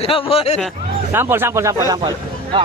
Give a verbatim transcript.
Sampul, sampul, sampul, sampul.